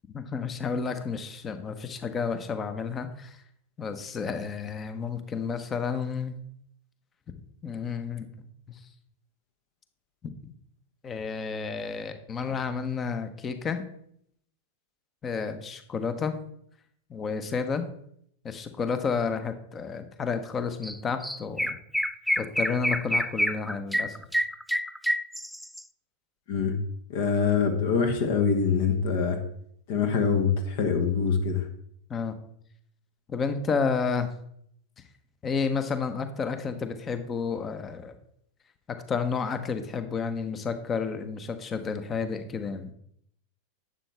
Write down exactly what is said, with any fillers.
مش هقول لك مش ما فيش حاجة وحشة بعملها، بس آه، ممكن مثلا. مم، آه، مرة عملنا كيكة آه، بالشوكولاتة وسادة. الشوكولاتة راحت آه، اتحرقت خالص من تحت و- واضطرينا ناكلها كلها للأسف. مم. آه بتبقى وحشة قوي دي، ان انت تعمل حاجة وتتحرق وتبوظ كده. اه. طب انت ايه مثلا اكتر اكل انت بتحبه؟ آه، اكتر نوع اكل بتحبه، يعني المسكر، المشطشط، الحادق كده يعني.